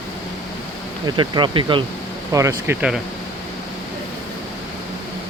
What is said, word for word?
ये तो tropical forest की तरह।